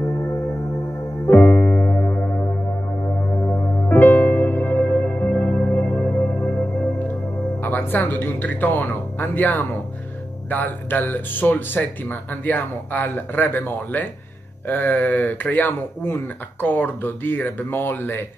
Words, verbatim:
Avanzando di un tritono andiamo dal, dal Sol settima, andiamo al Re bemolle, eh, creiamo un accordo di Re bemolle